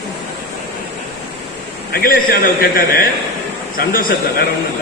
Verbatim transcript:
அகிலேஷ் யாதவ் கேட்டாரு, சந்தோஷத்தை வேற ஒண்ணும் இல்ல.